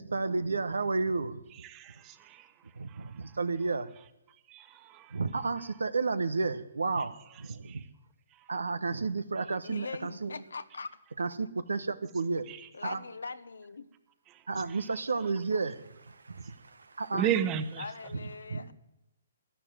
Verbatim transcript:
Sister Lydia, how are you? Sister Lydia. Ah, Sister Ellen is here. Wow. I, I can see different. I can see. I can see. I can see potential people here. Ah, ah, Mister Sean is here. Ah, good evening.